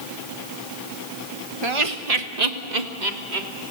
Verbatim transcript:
(no speech)